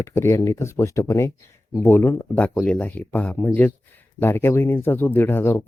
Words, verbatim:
तटकरे यांनी तर स्पष्टपणे बोलून दाखवलेला आहे. पहा, म्हणजेच लाडक्या बहिणींचा जो दीड हजार रुपये